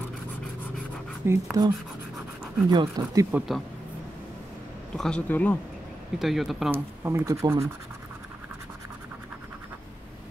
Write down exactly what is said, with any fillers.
Ήτα, γιώτα, τίποτα. Το χάσατε όλο? Ήτα, γιώτα, πράγμα. Πάμε για το επόμενο.